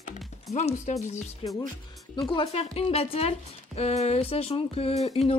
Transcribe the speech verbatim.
vingt boosters du display rouge. Donc on va faire une battle, euh, sachant que une